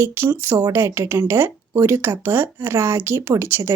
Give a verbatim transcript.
Baking soda ഇട്ടിട്ടുണ്ട്. ഒരു cup ragi പൊടിച്ചത്.